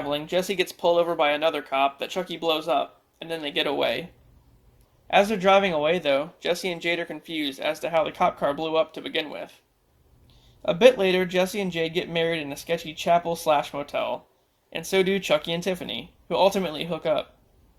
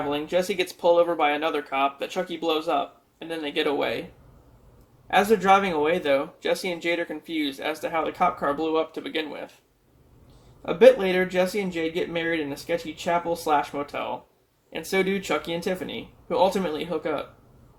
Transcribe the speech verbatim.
Jesse gets pulled over by another cop that Chucky blows up, and then they get away. As they're driving away, though, Jesse and Jade are confused as to how the cop car blew up to begin with. A bit later, Jesse and Jade get married in a sketchy chapel slash motel, and so do Chucky and Tiffany, who ultimately hook up.